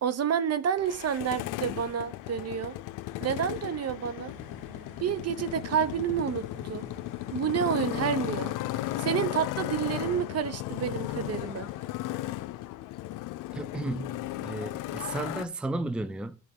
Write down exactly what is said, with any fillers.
O zaman neden Lisander bir de bana dönüyor? Neden dönüyor bana? Bir gecede kalbini mi unuttu? Bu ne oyun Hermione? Senin tatlı dillerin mi karıştı benim kaderime? Ee, Lisander sana mı dönüyor?